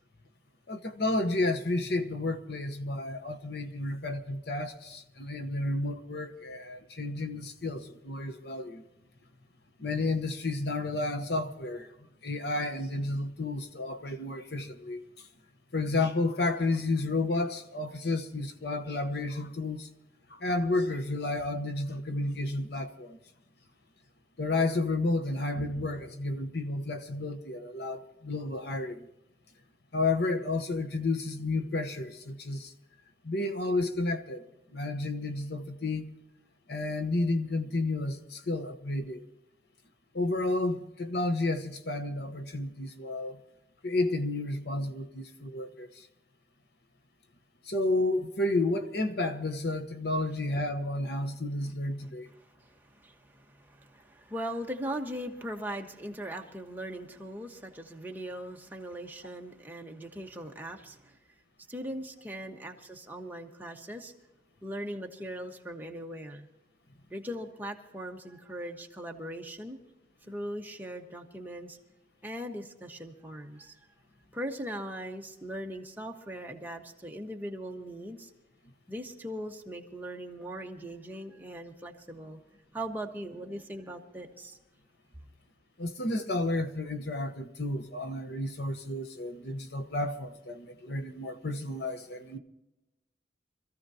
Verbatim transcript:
Well, technology has reshaped the workplace by automating repetitive tasks, enabling remote work, and changing the skills employers value. Many industries now rely on software, A I, and digital tools to operate more efficiently. For example, factories use robots, offices use cloud collaboration tools, and workers rely on digital communication platforms. The rise of remote and hybrid work has given people flexibility and allowed global hiring. However, it also introduces new pressures such as being always connected, managing digital fatigue, and needing continuous skill upgrading. Overall, technology has expanded opportunities while creating new responsibilities for workers. So, for you, what impact does uh, technology have on how students learn today? Well, technology provides interactive learning tools such as videos, simulation, and educational apps. Students can access online classes, learning materials from anywhere. Digital platforms encourage collaboration through shared documents and discussion forums. Personalized learning software adapts to individual needs. These tools make learning more engaging and flexible. How about you? What do you think about this? Well, students now learn through interactive tools, online resources, and digital platforms that make learning more personalized and